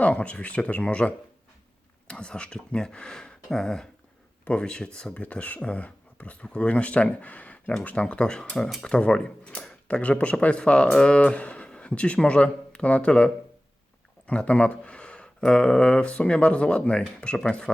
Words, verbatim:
No, oczywiście też może zaszczytnie e, powisieć sobie też e, po prostu kogoś na ścianie, jak już tam ktoś, e, kto woli. Także proszę Państwa, e, dziś może to na tyle na temat e, w sumie bardzo ładnej, proszę Państwa,